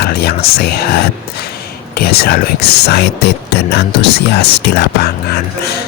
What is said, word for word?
hal yang sehat. Dia selalu excited dan antusias di lapangan,